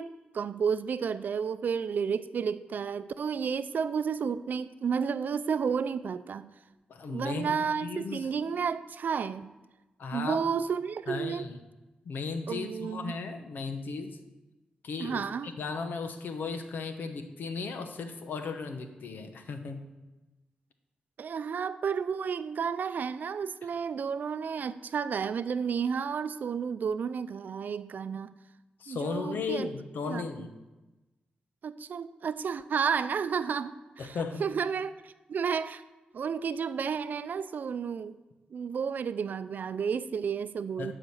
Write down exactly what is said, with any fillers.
Compose भी करता है, वो फिर लिरिक्स भी लिखता है, तो ये सब उसे सूट नहीं, मतलब उससे हो नहीं पाता। वरना मेन ऐसे चीज, सिंगिंग में अच्छा है। वो हाँ, सुने तुमने? नहीं, मेन चीज वो है, उम, मेन चीज कि उसके हाँ। गानों में उसकी वॉइस कहीं पे दिखती नहीं है और सिर्फ ऑटो ट्यून दिखती है। अ, हाँ, पर वो एक गाना है ना, उसमें दोनों ने अच्छा गाया, मतलब नेहा और सोनू दोनों ने गाया है एक गाना सोनू जो कि नहीं, अच्छा था। टोनी। अच्छा। अच्छा, हाँ ना। मैं मैं उनकी जो बहन है ना सोनू, वो मेरे दिमाग में आ गई, इसलिए ऐसा बोल